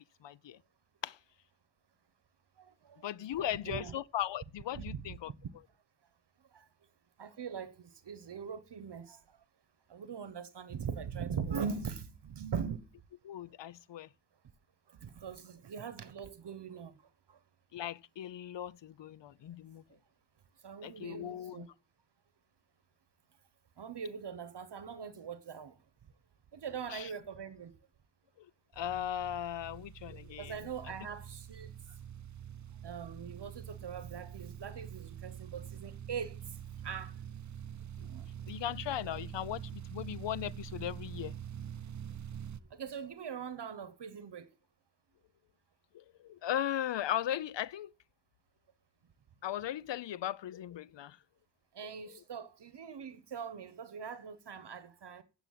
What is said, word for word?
It's my dear. But do you enjoy Yeah, so far? What do what do you think of the movie? I feel like it's, it's a ropey mess. I wouldn't understand it if I tried to watch it You would, I swear. because it has a lot going on. Like a lot is going on in the movie. So I Like wouldn't a be able whole to. I won't be able to understand. So I'm not going to watch that one. Which other one are you recommending? uh which one Because I again? know I I think have Suits. Um, you've also talked about Blacklist. Blacklist is interesting, but season eight, ah, you can try now. You can watch it maybe one episode every year. okay. So give me a rundown of Prison Break. Uh I was already I think I was already telling you about Prison Break now. And you stopped. You didn't really tell me because we had no time at the time.